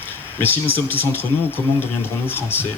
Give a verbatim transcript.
Mais si nous sommes tous entre nous, comment deviendrons-nous français ?